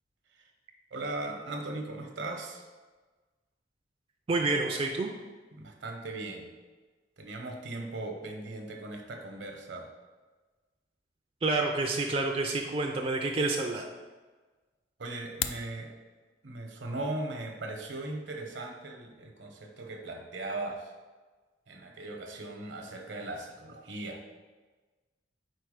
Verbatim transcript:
Hola Anthony, ¿cómo estás? Muy bien, José, ¿y tú? Bastante bien. Teníamos tiempo pendiente con esta conversa. Claro que sí, claro que sí. Cuéntame, ¿de qué quieres hablar? Oye, me, me sonó, me pareció interesante el, el concepto que planteabas en aquella ocasión acerca de la psicología.